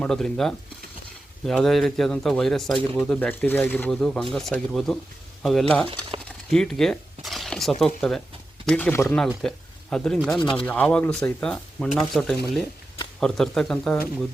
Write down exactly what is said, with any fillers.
ಮಾಡೋದ್ರಿಂದ ಯಾವುದೇ ರೀತಿಯಾದಂಥ ವೈರಸ್ ಆಗಿರ್ಬೋದು, ಬ್ಯಾಕ್ಟೀರಿಯಾ ಆಗಿರ್ಬೋದು, ಫಂಗಸ್ ಆಗಿರ್ಬೋದು, ಅವೆಲ್ಲ ಹೀಟ್ಗೆ ಸತ್ತೋಗ್ತವೆ, ಹೀಟ್ಗೆ ಬರ್ನ್ ಆಗುತ್ತೆ. ಅದರಿಂದ ನಾವು ಯಾವಾಗಲೂ ಸಹಿತ ಮಣ್ಣು ಹಾಕ್ಸೋ ಟೈಮಲ್ಲಿ ಅವ್ರು ತರ್ತಕ್ಕಂಥ ಗುದ್ದಿ